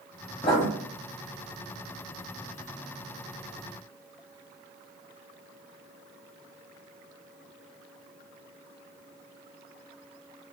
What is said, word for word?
(no speech)